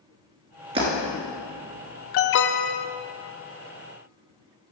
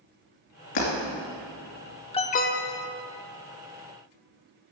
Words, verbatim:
(no speech)